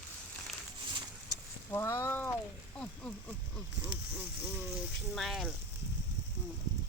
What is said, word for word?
ว้าวชิ้นแม่